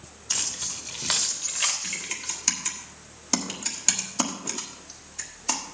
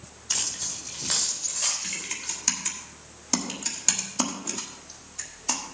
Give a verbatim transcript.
(no speech)